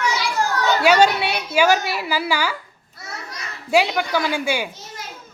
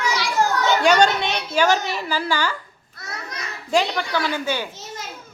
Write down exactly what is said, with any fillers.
ఎవరిని ఎవరిని నన్న దేన్ని పట్టుకోమనింది?